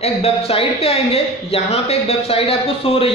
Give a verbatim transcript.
एक वेबसाइट पे आएंगे, यहाँ पे एक वेबसाइट आपको शो रही